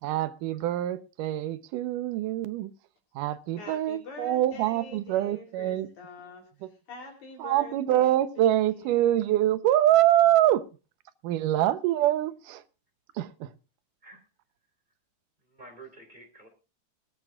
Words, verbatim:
Happy birthday to you. Happy Happy birthday, birthday, happy dear birthday. Christoph. Happy Happy birthday to birthday to you. you. Woo! We love you. My birthday cake